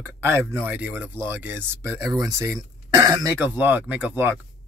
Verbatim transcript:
I have no idea what a vlog is, but everyone's saying, make a vlog, make a vlog.